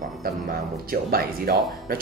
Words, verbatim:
khoảng tầm một triệu bảy gì đó. Nói